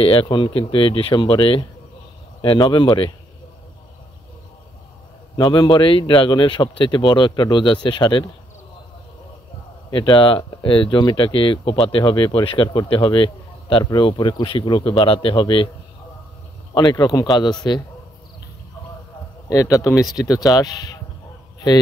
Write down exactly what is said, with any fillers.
এখন কিন্তু এই ডিসেম্বরে নভেম্বরে নভেম্বরেই ড্রাগনের সবচাইতে বড় একটা ডোজ আছে সারের। এটা জমিটাকে কোপাতে হবে, পরিষ্কার করতে হবে, তারপরে উপরে কুশিগুলোকে বাড়াতে হবে, অনেক রকম কাজ আছে। এটা তো মিশ্রিত চাষ।